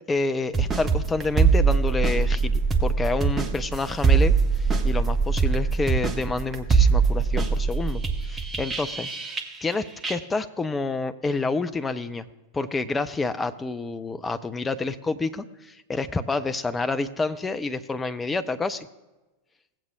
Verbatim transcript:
eh, estar constantemente dándole giri, porque es un personaje a melee y lo más posible es que demande muchísima curación por segundo. Entonces, tienes que estar como en la última línea, porque gracias a tu, a tu mira telescópica eres capaz de sanar a distancia y de forma inmediata casi.